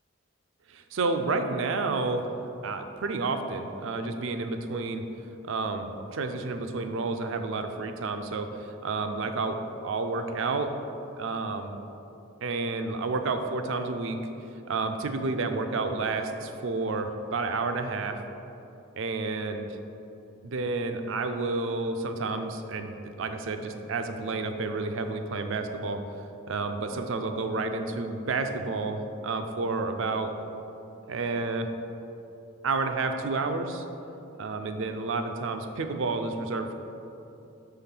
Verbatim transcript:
So right now, uh, pretty often, uh, just being in between, um, transitioning between roles, I have a lot of free time. So, um, like I'll I'll work out, um, and I work out four times a week. Um, typically, that workout lasts for about an hour and a half, and then I will sometimes, and like I said, just as of late, I've been really heavily playing basketball. Um, but sometimes I'll go right into basketball um, for about an hour and a half, two hours. Um, and then a lot of times pickleball is reserved